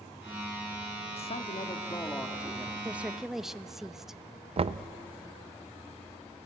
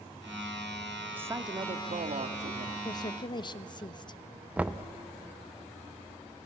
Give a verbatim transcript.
Cite another prologue to him. Their circulation ceased.